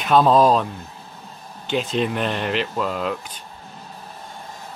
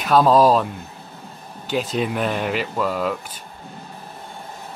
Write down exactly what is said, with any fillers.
Come on! Get in there, it worked.